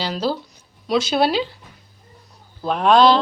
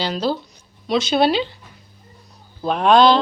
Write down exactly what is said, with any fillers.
ಒಂದು ಮುಡ್ಶಿವನ್ನೇ ವಾ